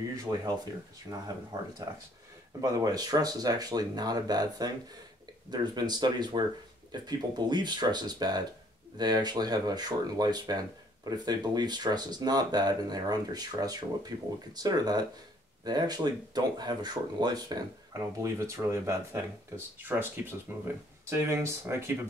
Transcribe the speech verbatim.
You're usually healthier because you're not having heart attacks. And by the way, stress is actually not a bad thing. There's been studies where if people believe stress is bad, they actually have a shortened lifespan. But if they believe stress is not bad and they are under stress, or what people would consider that, they actually don't have a shortened lifespan. I don't believe it's really a bad thing because stress keeps us moving. Savings, I keep a